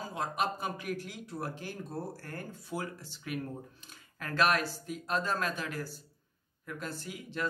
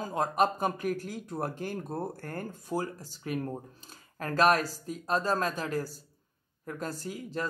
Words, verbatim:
or up completely to again go in full screen mode. And guys, the other method is, you can see just